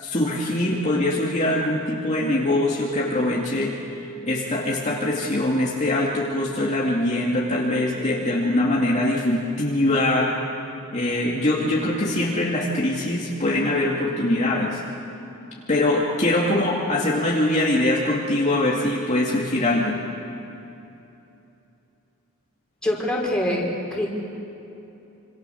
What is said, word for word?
surgir, podría surgir algún tipo de negocio que aproveche esta, esta presión, este alto costo de la vivienda, tal vez de, de alguna manera disruptiva. Eh, yo, yo creo que siempre en las crisis pueden haber oportunidades, pero quiero como hacer una lluvia de ideas contigo a ver si puede surgir algo. Yo creo que